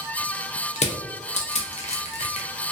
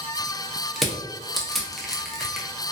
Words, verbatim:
(no speech)